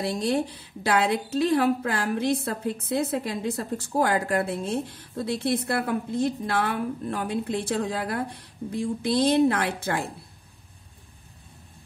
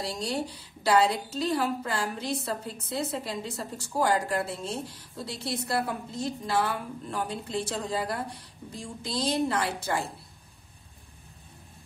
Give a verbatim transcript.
करेंगे डायरेक्टली हम primary suffix से सेकेंडरी सफिक्स को ऐड कर देंगे। तो देखिए इसका कंप्लीट नाम नॉमेनक्लेचर हो जाएगा ब्यूटेन नाइट्राइल।